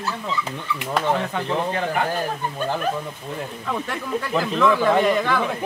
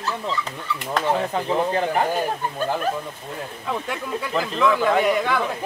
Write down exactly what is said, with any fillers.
No, no, no lo, no, yo traté de disimularlo, pero no pude. A usted como que el temblor le había llegado.